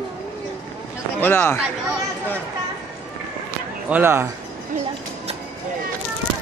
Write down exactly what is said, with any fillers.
Hola. Hola. Hola.